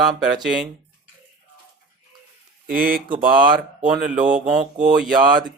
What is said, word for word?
पहला चेंज, एक बार उन लोगों को याद